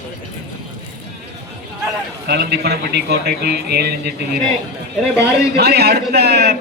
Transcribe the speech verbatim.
கலந்தி பணப்பட்டி கோட்டைக்குள் ஏழு அஞ்சு வீரர் அடுத்த